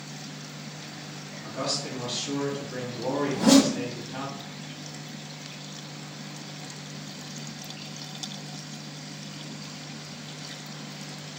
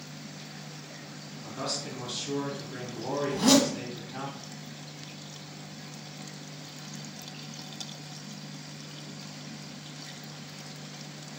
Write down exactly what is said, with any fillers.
Augustine was sure to bring glory to his native tongue.